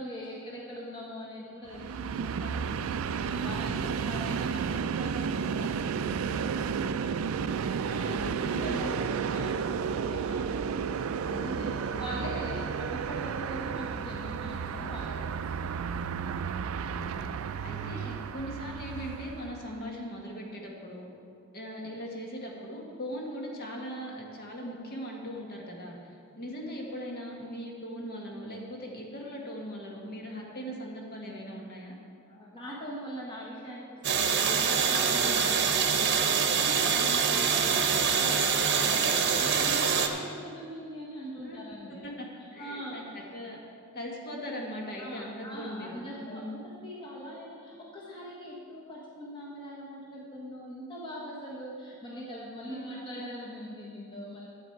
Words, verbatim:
ఎక్కడెక్కడ ఉన్నాము అనేది కూడా కొన్నిసార్లు ఏంటంటే మన సంభాషణ మొదలుపెట్టేటప్పుడు ఇలా చేసేటప్పుడు టోన్ కూడా చాలా చాలా ముఖ్యం అంటూ ఉంటారు కదా! నిజంగా ఎప్పుడైనా మీ టోన్ వల్లనో, లేకపోతే ఇతరుల టోన్ వల్లనో మీరు హర్ట్ అయిన సందర్భాలేమైనా ఉన్నాయా? ఆ! నా టోన్ వల్ల నా విషయానికొస్తే మిమ్మల్ని అని అంటుంటారండి. ఆ! చక్కగా కలిసిపోతారనమాట ఆ! అయితే ఆ! అందరితోను మీరు. అందరితో హ్మ్. అందరితో ఇగ అలానే ఒక్కసారిగా ఎప్పుడు పరిచయమైన ఆమె ఎలా మాట్లాడుతుందో, ఎంత బాగా అసలు మళ్ళీ కల్ మళ్ళీ మాట్లాడాలని ఉంది దీనితో. మళ్ళీ